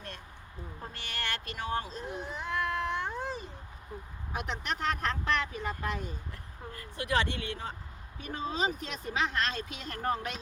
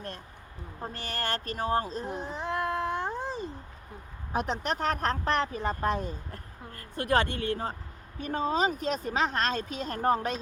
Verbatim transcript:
เนี่ยพ่อแม่พี่น้องเอ้ยเอาตั้งแต่ท่าทางป้าพี่ละไปสุดยอดอีหลีเนาะพี่น้องเที่ยสิมาหาให้พี่ให้น้องได้